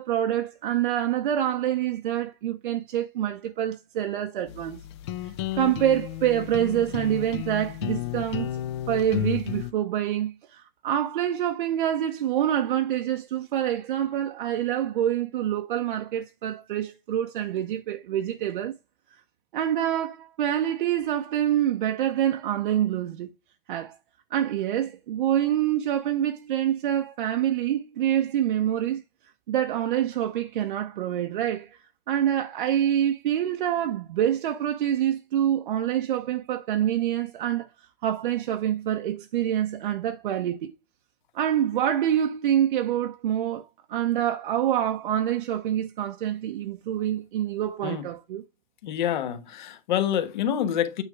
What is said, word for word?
products. And uh, another online is that you can check multiple sellers at once, compare pay prices, and even track discounts for a week before buying. Offline shopping has its own advantages too. For example, I love going to local markets for fresh fruits and veggie- vegetables, and the quality is often better than online grocery apps. And yes, going shopping with friends or family creates the memories that online shopping cannot provide, right? And uh, I feel the best approach is, is to online shopping for convenience and offline shopping for experience and the quality. And what do you think about more, and uh, how of- online shopping is constantly improving in your point Hmm. of view? Yeah, well, you know exactly